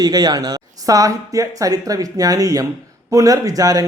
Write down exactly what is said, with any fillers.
ചെയ്യുകയാണ്. സാഹിത്യ ചരിത്ര വിജ്ഞാനീയം പുനർവിചാരങ്ങൾ